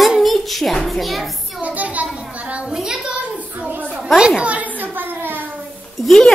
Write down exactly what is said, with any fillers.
Замечательно. Мне все. Мне тоже все понравилось. Понятно. Мне тоже все понравилось.